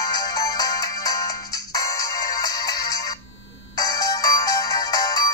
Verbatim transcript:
(no speech)